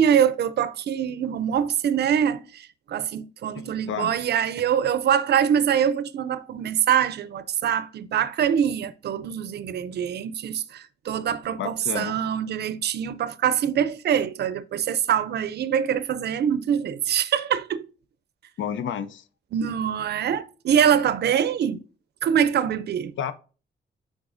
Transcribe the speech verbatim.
eu, eu tô aqui em home office, né? Assim, quando tu ligou, Tá. e aí eu, eu vou atrás, mas aí eu vou te mandar por mensagem no WhatsApp, bacaninha, todos os ingredientes, toda a Bacana. proporção, direitinho, para ficar assim perfeito. Aí depois você salva aí e vai querer fazer muitas vezes. Bom demais. Não é? E ela tá bem? Como é que tá o bebê? Tá.